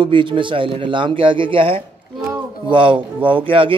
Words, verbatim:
बीच में साइलेंट। लाम के आगे क्या है? वाव। वाव के आगे